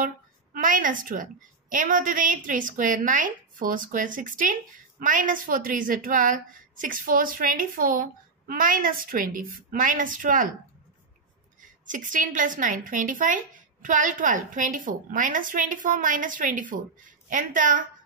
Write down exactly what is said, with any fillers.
minus twelve. ఏమవుతుంది? Three square nine, four square sixteen, minus four three is twelve, six fours twenty four, minus twenty minus twelve. Sixteen plus nine twenty five, twelve twelve twenty four, minus twenty four minus twenty four ఎంత?